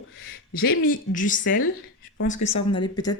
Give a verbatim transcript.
J'ai mis du sel. Je pense que ça, vous n'allez peut-être